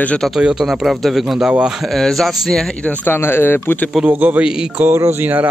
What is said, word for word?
że ta Toyota naprawdę wyglądała zacnie i ten stan płyty podłogowej i korozji na